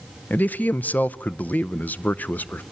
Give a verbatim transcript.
And if he himself could believe in his virtuous